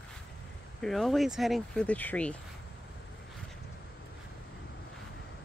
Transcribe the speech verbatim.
You're always heading for the tree.